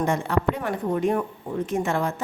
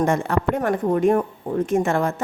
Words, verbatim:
ఉండాలి. అప్పుడే మనకి ఒడియం ఉడికిన తర్వాత